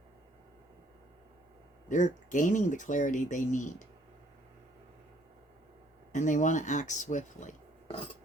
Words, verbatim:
They're gaining the clarity they need. And they want to act swiftly.